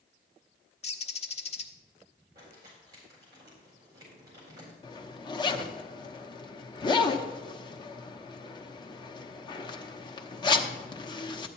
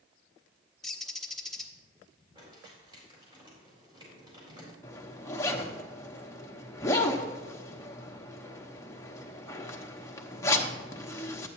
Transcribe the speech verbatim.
(no speech)